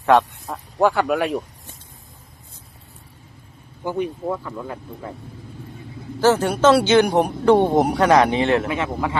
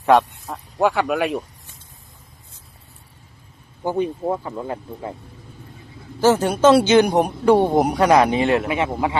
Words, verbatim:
ครับว่าขับรถอะไรอยู่ว่าวิ่งเพราะว่าขับรถอะไรทุกอย่างถึงถึงต้องยืนผมดูผมขนาดนี้เลยเหรอไม่ใช่ผมมา